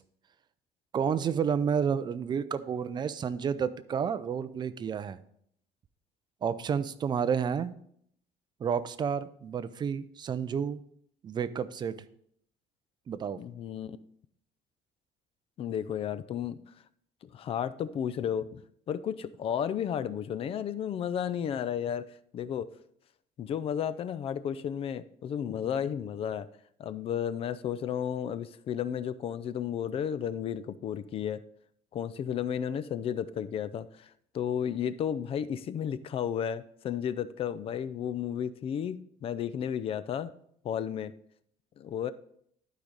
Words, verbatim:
कौन सी फिल्म में रणवीर कपूर ने संजय दत्त का रोल प्ले किया है? ऑप्शंस तुम्हारे हैं रॉकस्टार, बर्फी, संजू, वेकअप सेठ। बताओ। हम्म, देखो यार, तुम हार्ड तो पूछ रहे हो, पर कुछ और भी हार्ड पूछो ना यार, इसमें मजा नहीं आ रहा है यार। देखो, जो मजा आता है ना हार्ड क्वेश्चन में, उसमें मजा ही मजा है। अब मैं सोच रहा हूँ, अब इस फिल्म में जो कौन सी तुम बोल रहे हो रणवीर कपूर की है, कौन सी फिल्म में इन्होंने संजय दत्त का किया था? तो ये तो भाई इसी में लिखा हुआ है संजय दत्त का। भाई वो मूवी थी, मैं देखने भी गया था हॉल में। वो है